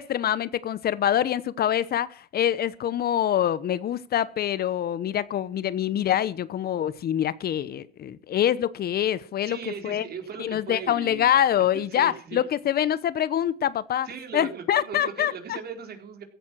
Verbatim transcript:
extremadamente conservador y en su cabeza es, es como me gusta, pero mira, como, mira, mi- mira, y yo como, sí, mira que eh, es lo que es, fue lo que Sí, sí, fue sí, fue lo y que nos fue deja un y legado y sí, ya. Lo sí. que se ve no se pregunta, papá. Sí, lo, lo, lo, lo que, lo que se ve no se juzga.